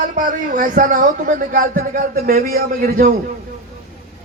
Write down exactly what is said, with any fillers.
निकाल पा रही हूँ, ऐसा ना हो तुम्हें निकालते निकालते मैं भी यहाँ में गिर जाऊं।